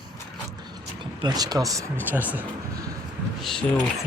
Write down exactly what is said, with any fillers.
Kapıyı açık kalsın, içerisi şey olsun.